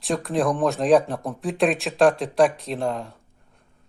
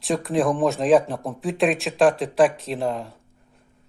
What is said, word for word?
Цю книгу можна як на комп'ютері читати, так і на